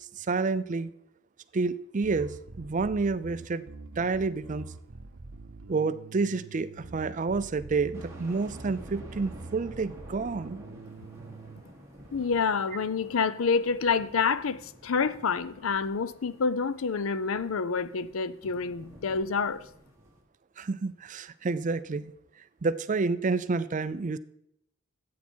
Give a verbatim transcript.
silently steal years. One year wasted daily becomes over three hundred sixty-five hours a day. That more than fifteen full day gone. Yeah, when you calculate it like that, it's terrifying, and most people don't even remember what they did during those hours. Exactly. That's why intentional time is